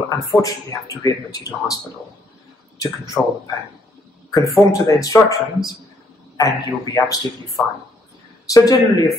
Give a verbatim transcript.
unfortunately have to readmit you to hospital to control the pain. Conform to the instructions and you'll be absolutely fine. So generally,